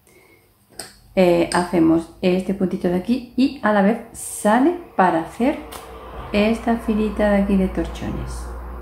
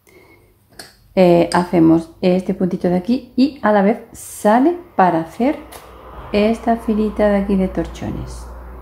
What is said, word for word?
eh, hacemos este puntito de aquí y a la vez sale para hacer esta filita de aquí de torchones.